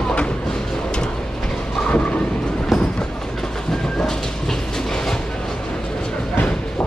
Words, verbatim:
(no speech)